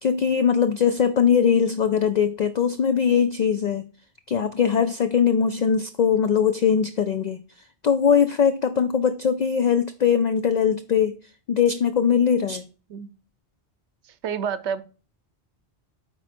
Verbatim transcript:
क्योंकि मतलब जैसे अपन ये रील्स वगैरह देखते हैं तो उसमें भी यही चीज़ है कि आपके हर सेकंड इमोशंस को मतलब वो चेंज करेंगे। तो वो इफेक्ट अपन को बच्चों की हेल्थ पे, मेंटल हेल्थ पे देखने को मिल ही रहा है। सही बात है।